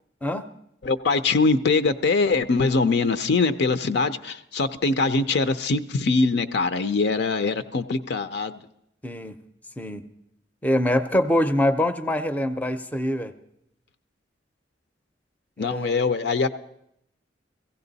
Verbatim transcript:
Hã? Meu pai tinha um emprego até mais ou menos assim, né, pela cidade, só que tem que a gente era cinco filhos, né, cara, e era, era complicado. Sim, sim. É, uma época boa demais, bom demais relembrar isso aí, velho. Não é, ué. Aí a-